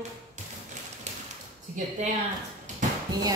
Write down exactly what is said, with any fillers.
to get that.